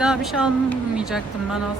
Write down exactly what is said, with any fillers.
Daha bir şey almayacaktım ben aslında.